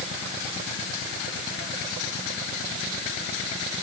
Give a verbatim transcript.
(no speech)